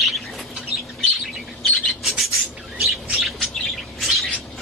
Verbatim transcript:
(no speech)